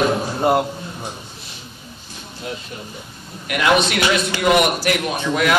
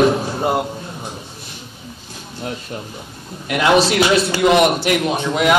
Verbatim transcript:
And I will see the rest of you all at the table on your way out.